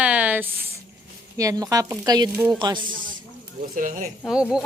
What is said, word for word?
Yan, makapagkayod bukas. Bukas lang rin. Oo, bukas.